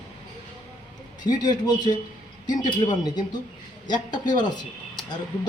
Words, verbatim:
Three test বলছে তিনটে flavour নেই, কিন্তু একটা ফ্লেভার আছে। আর